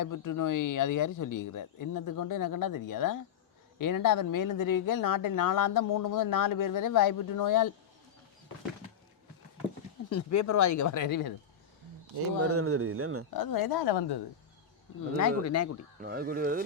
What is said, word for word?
புற்றுநோய் அதிகாரி சொல்லியிருக்கிறார். என்னத்துக்கு கொண்டு எனக்குண்டா தெரியாதா? ஏனென்றால் அவர் மேலும் தெரிவிக்கையில் நாட்டில் நாளாந்தம் மூன்று முதல் நாலு பேர் வரை வாய்ப்புற்று நோயால் பேப்பர் வாய்க்க வர அறிவது அது எதால வந்தது? நாய்க்குட்டி நாய்க்குட்டி நாய்க்குட்டி